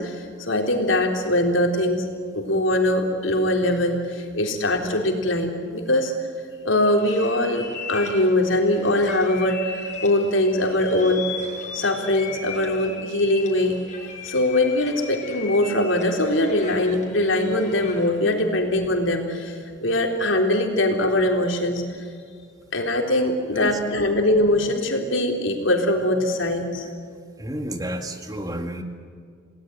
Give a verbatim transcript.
So I think that's when the things go on a lower level. It starts to decline because uh, we all are humans and we all have our own things, our own sufferings, our own healing way. So when we are expecting more from others, so we are relying relying on them more. We are depending on them. We are handling them our emotions, and I think that handling emotions should be equal from both the sides. Mm, that's true. I mean,